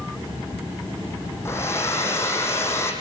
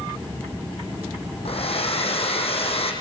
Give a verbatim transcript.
(no speech)